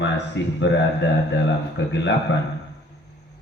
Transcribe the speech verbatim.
masih berada dalam kegelapan,